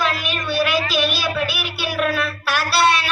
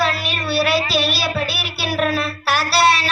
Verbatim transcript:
கண்ணீர் உயிரை தேங்கியபடி இருக்கின்றன.